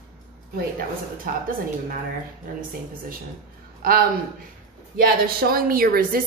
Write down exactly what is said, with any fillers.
Wait, that was at the top. Doesn't even matter. They're in the same position. Um, yeah, they're showing me your resistance.